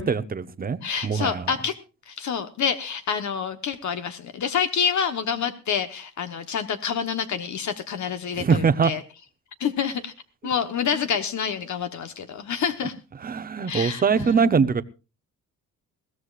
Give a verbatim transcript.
ってなってるんですね。そう、あ、けそうであの結構ありますね。で最近はもう頑張ってあのちゃんとカバンの中に一冊必ず入れといてもう無駄遣いしないように頑張ってますけどお財布なんかのとこ